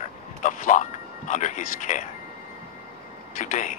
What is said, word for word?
the flock under his care. Today,